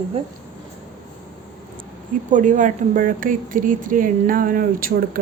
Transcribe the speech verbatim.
ഈ പൊടി വാട്ടുമ്പോഴൊക്കെ ഇത്തിരി ഇത്തിരി എണ്ണ അവന് ഒഴിച്ചു കൊടുക്കണം.